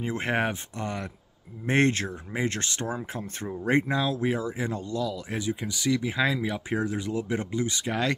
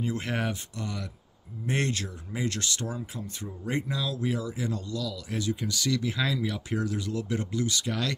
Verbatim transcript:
you have a major, major storm come through. Right now we are in a lull. As you can see behind me up here, there's a little bit of blue sky.